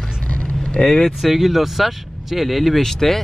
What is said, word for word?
Evet sevgili dostlar, C L elli beşte